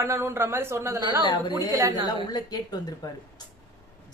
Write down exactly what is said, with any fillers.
பண்ணணும்ன்ற மாதிரி சொன்னதுனால அவருக்கு பிடிக்கல. உள்ள கேட்டு வந்திருப்பாரு